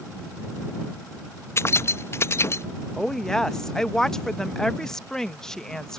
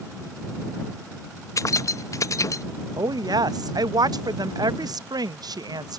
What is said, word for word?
Oh, yes, I watch for them every spring, she answered.